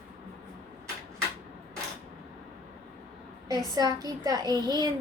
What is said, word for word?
Esa kita ehin